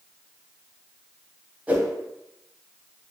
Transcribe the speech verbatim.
(no speech)